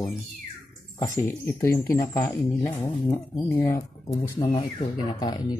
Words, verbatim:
Kasi ito yung kinakain nila, oh, niya ubos na nga ito, kinakain nila.